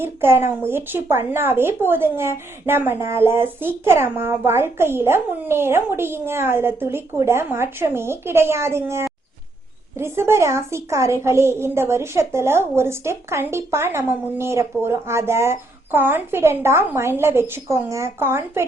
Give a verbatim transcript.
தீர்க்க நம்ம முயற்சி பண்ணாவே போதுங்க, நம்மனால சீக்கிரமா வாழ்க்கையில முன்னேற முடியுங்க. அதுல துளி கூட மாற்றமே கிடையாதுங்க. ரிஷப ராசிக்காரர்களே, இந்த வருஷத்துல ஒரு ஸ்டெப் கண்டிப்பா நம்ம முன்னேற போறோம். அத கான்பிடென்டா மைண்ட்ல வச்சுக்கோங்க. கான்பிடென்ட்